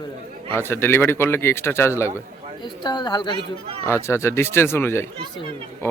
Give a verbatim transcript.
আচ্ছা, ডেলিভারি করলে কি এক্সট্রা চার্জ লাগবে? এক্সট্রা হালকা কিছু। আচ্ছা আচ্ছা, ডিসটেন্স অনুযায়ী।